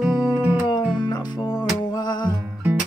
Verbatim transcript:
Oh, not for a while.